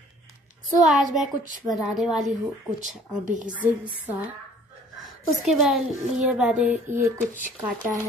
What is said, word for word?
सो so, आज मैं कुछ बनाने वाली हूँ कुछ अमेजिंग सा। उसके लिए मैंने ये कुछ काटा है।